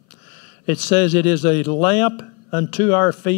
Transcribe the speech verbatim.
It says it is a lamp unto our feet